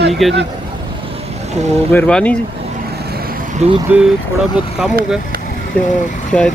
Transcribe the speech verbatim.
ठीक है जी, तो मेहरबानी जी। दूध थोड़ा बहुत कम हो गया तो शायद